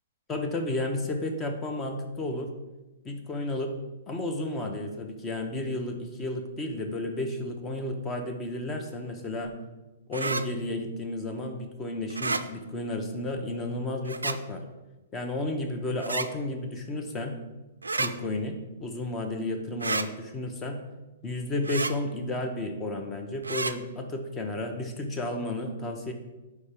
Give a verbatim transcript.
Tabii tabii, yani bir sepet yapma mantıklı olur. Bitcoin alıp ama uzun vadeli tabii ki, yani bir yıllık iki yıllık değil de böyle beş yıllık on yıllık vade belirlersen mesela on yıl geriye gittiğimiz zaman Bitcoin ile şimdiki Bitcoin arasında inanılmaz bir fark var. Yani onun gibi böyle altın gibi düşünürsen Bitcoin'i uzun vadeli yatırım olarak düşünürsen yüzde beş on ideal bir oran bence. Böyle atıp kenara düştükçe almanı tavsiye